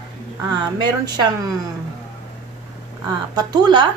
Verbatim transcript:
Uh, meron siyang uh, patula